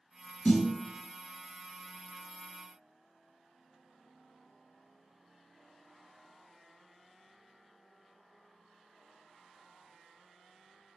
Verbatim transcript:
(no speech)